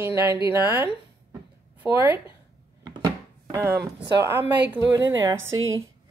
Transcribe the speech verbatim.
ninety-nine for it. Um, so I may glue it in there. I see